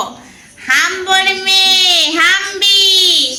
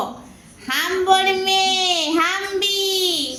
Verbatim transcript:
হাম বড় মেয়ে হাম্বি।